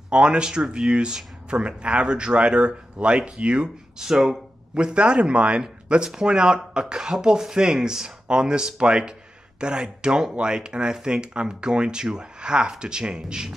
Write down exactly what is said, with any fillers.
honest reviews from an average rider like you. So with that in mind, let's point out a couple things on this bike that I don't like and I think I'm going to have to change.